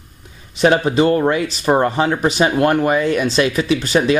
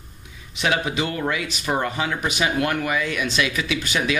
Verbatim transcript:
set up a dual rates for one hundred percent one way and say fifty percent the other.